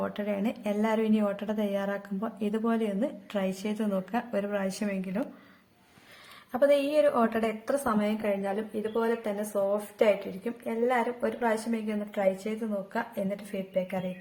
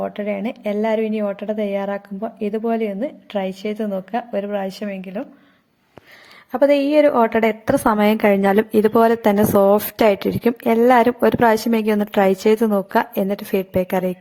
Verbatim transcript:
ഓട്ടടയാണ്. എല്ലാവരും ഇനി ഓട്ടട തയ്യാറാക്കുമ്പോൾ ഇതുപോലെയൊന്ന് ട്രൈ ചെയ്ത് നോക്കുക ഒരു പ്രാവശ്യമെങ്കിലും. അപ്പോൾ ഈ ഒരു ഓട്ടട എത്ര സമയം കഴിഞ്ഞാലും ഇതുപോലെ തന്നെ സോഫ്റ്റ് ആയിട്ടിരിക്കും. എല്ലാവരും ഒരു പ്രാവശ്യമെങ്കിലും ഒന്ന് ട്രൈ ചെയ്ത് നോക്കുക, എന്നിട്ട് ഫീഡ്ബാക്ക് അറിയിക്കുക.